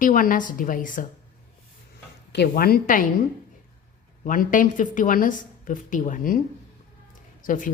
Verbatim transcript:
fifty-one as divisor. Okay, one time, one times fifty-one is fifty-one. So if you